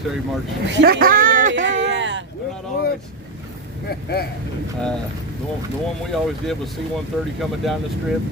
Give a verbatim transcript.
Military march. yeah, yeah, yeah, yeah. They're not always. uh, the, one, the one we always did was C one thirty coming down the strip.